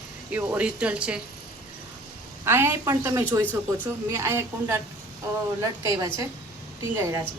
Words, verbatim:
એવો ઓરિજિનલ છે. અહીંયા પણ તમે જોઈ શકો છો, મેં અહીંયા કુંડા લટકાવ્યા છે, ટીંગાડ્યા છે.